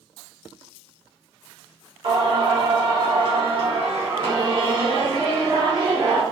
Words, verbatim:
(no speech)